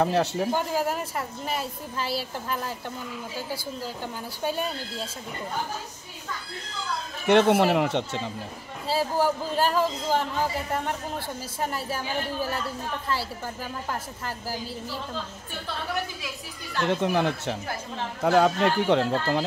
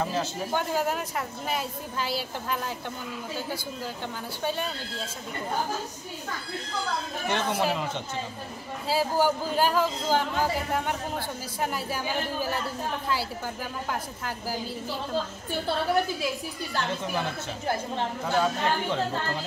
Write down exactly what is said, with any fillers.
আপনি আসলেন প্রতিবেদনের সামনে আইছি ভাই একটা ভালো একটা মনের মতো একটা সুন্দর একটা মানুষ পাইলে আমি বিয়ে শাদী করব। কিরকম মনের মানুষ চাচ্ছেন আপনি? হ্যাঁ বুড়া হোক জোয়ান হোক এটা আমার কোনো সমস্যা নাই, যে আমার দুই বেলা দুই মুঠো খাইতে পারবে, আমার পাশে থাকবে, আমি এরকম একটা মানুষ এরকম মানুষ চান। তাহলে আপনি কি করেন বর্তমানে?